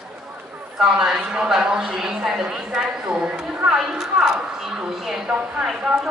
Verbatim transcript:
高南新东办公室预赛的第三组一号一号新竹县东泰高中。